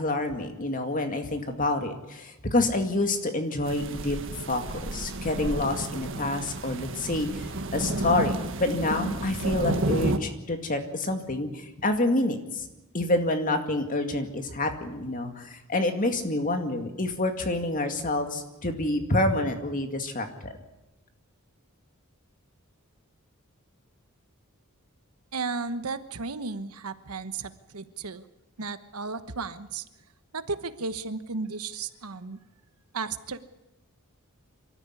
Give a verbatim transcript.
alarming, you know, when I think about it. Because I used to enjoy deep focus, getting lost in a task or let's say a story. But now I feel an urge to check something every minute, even when nothing urgent is happening, you know. And it makes me wonder if we're training ourselves to be permanently distracted. And that training happens subtly too, not all at once. Notification conditions um, us to